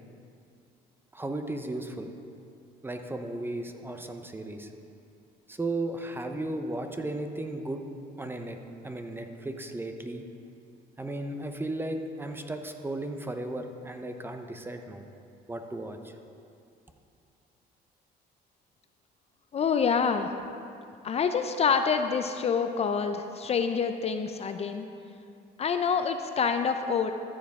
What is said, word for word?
how it is useful, like for movies or some series. So, have you watched anything good on a net? I mean, Netflix lately? I mean, I feel like I'm stuck scrolling forever and I can't decide now what to watch. Oh, yeah. I just started this show called Stranger Things again. I know it's kind of old,